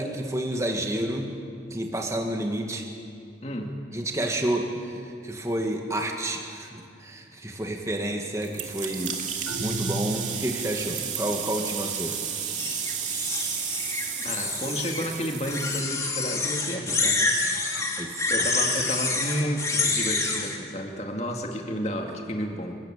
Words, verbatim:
que foi um exagero, que passaram no limite. Hum. Gente que achou que foi arte, que foi referência, que foi muito bom. O que, que você achou? Qual, qual te matou? Ah, quando chegou naquele banho de felicidade, eu comecei a ficar. Eu tava, eu tava muito divertido, sabe? Eu tava, nossa, que filme da hora, que filme bom.